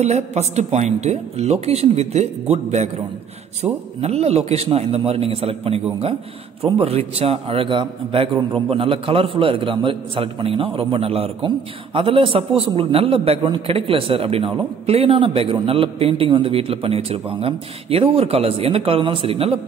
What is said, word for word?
First point, location with good background. So, நல்ல லொகேஷனா இந்த மாதிரி நீங்க செலக்ட் பண்ணிக்கோங்க. ரொம்ப ரிச்சா அழகா பேக்ரவுண்ட் ரொம்ப நல்ல கலர்ஃபுல்லா இருக்கிற மாதிரி செலக்ட் பண்ணீங்கன்னா ரொம்ப நல்லா இருக்கும். அதுல சப்போஸ் உங்களுக்கு நல்ல பேக்ரவுண்ட் கிடைக்கல சார் அப்படினாலும் பிளேனான பேக்ரவுண்ட் நல்ல பெயிண்டிங் வந்து வீட்ல பண்ணி வச்சிருப்பாங்க. ஏதோ ஒரு கலர்ஸ் எந்த கலர் இருந்தாலும் சரி நல்ல